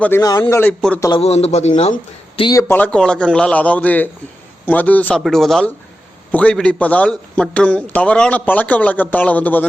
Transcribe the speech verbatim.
பார்த்திங்கன்னா ஆண்களை பொறுத்தளவு வந்து பார்த்திங்கன்னா தீய பழக்க வழக்கங்களால், அதாவது மது சாப்பிடுவதால், புகைப்பிடிப்பதால் மற்றும் தவறான பழக்க வழக்கத்தால் வந்து பார்த்திங்கன்னா